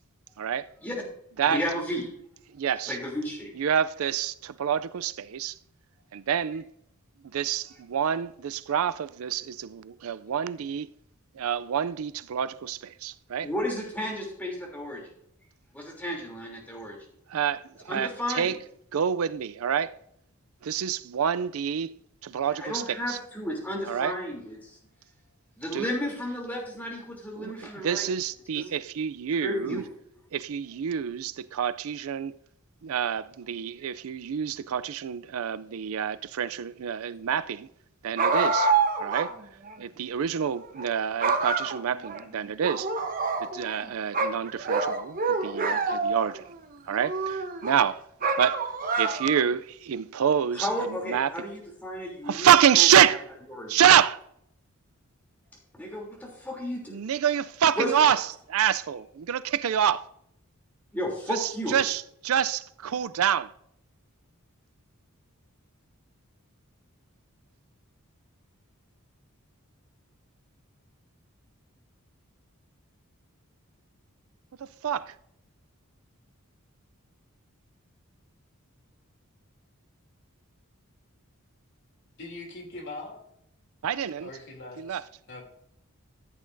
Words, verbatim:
All right? Yeah, that, we have a V. Yes. Like the V shape. You have this topological space, and then this one, this graph of this is a, a one D, uh, one D topological space, right? What is the tangent space at the origin? What's the tangent line at the origin? Uh, uh, take, go with me, all right? This is one D topological space. I don't space. have to, it's undefined. All right? It's, the Do, limit from the left is not equal to the limit from the this right. This is the, this if you use, if you use the Cartesian, uh, the, if you use the Cartesian, uh, the uh, differential uh, mapping, then it is, all right? If the original uh, Cartesian mapping, then it is. It's uh, uh, non-differential at the, uh, at the origin, all right? Now, but if you impose how, okay, a mapping... How do you define it? Oh, fucking shit! Shut up! Nigga, what the fuck are you doing? Nigga, you fucking ass, asshole. I'm gonna kick you off. Yo, fuck just, you. Just, just cool down. What the fuck? Did you kick him out? I didn't. He left. He left. No.